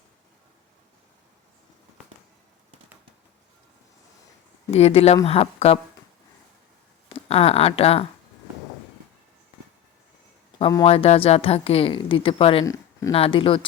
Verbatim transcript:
দিয়ে দিলাম half cup আটা বা ময়দা যা থাকে দিতে পারেন, না দিলেও